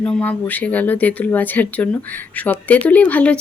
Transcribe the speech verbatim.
মা বসে গেল তেঁতুল বাছার জন্য। সব তেঁতুলই ভালো